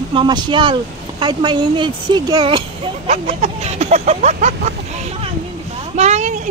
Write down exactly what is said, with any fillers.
mamasyal. Kahit mainit, sige. Mahangin, di ba? Mahangin.